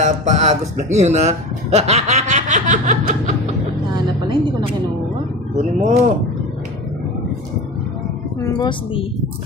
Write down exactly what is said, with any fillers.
Paagos lang yun ha. Sana pala hindi ko na kinuha. Kunin mo. Hmm, Boss D.